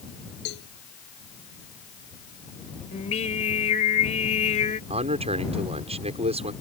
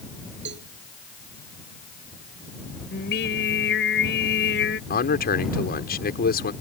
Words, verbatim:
On returning to lunch, Nicholas went